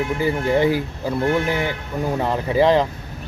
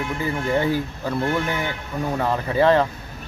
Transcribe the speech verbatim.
ਬੁੱਢੇ ਨੂੰ ਗਿਆ ਸੀ, ਅਨਮੋਲ ਨੇ ਉਹਨੂੰ ਨਾਲ ਖੜਿਆ ਆ